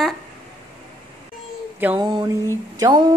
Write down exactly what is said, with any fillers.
Johnny, Johnny.